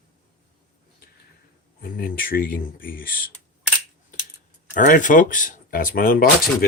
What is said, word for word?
An intriguing piece. All right, folks, that's my unboxing video.